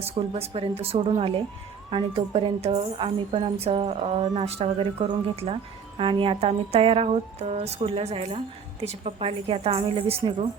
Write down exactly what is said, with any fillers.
School बसपर्यंत सोडून आले आणि तोपर्यंत आम्ही पण आमचा नाश्ता वगैरे करून घेतला आणि आता आम्ही तयार आहोत स्कूलला जायला. तिचे पप्पा आले की आता आम्ही लगेच निघू.